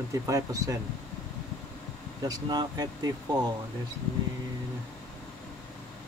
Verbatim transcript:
twenty-five percent. Just now eighty-four. This means